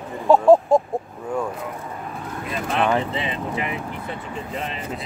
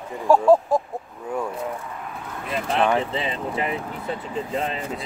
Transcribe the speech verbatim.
Really? Yeah, Bob did that, which I, he's such a good guy.